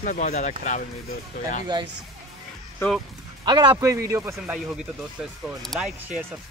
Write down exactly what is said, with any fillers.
मैं बहुत ज़्यादा ख़राब है मेरे दोस्तों यार। गाइस तो अगर आपको ये वीडियो पसंद आई होगी तो दोस्तों इसको लाइक शेयर सब्सक्राइब